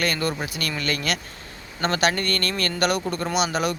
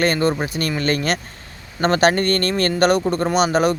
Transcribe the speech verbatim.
எந்த ஒரு பிரச்சனையும் இல்லைங்க. நம்ம தண்ணி தீனியும் எந்த அளவுக்கு கொடுக்குறோமோ அந்த அளவுக்கு